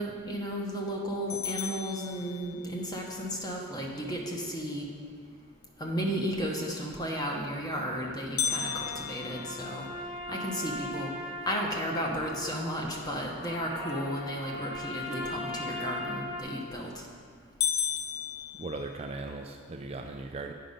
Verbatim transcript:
you know, the local animals and insects and stuff, like you get to see a mini ecosystem play out in your yard that you've kind of cultivated. So I can see people, I don't care about birds so much, but they are cool when they like repeatedly come to your garden that you've built. What other kind of animals have you gotten in your garden?